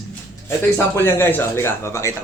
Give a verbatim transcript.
Ito yung sample niyan guys, oh. Halika, papakita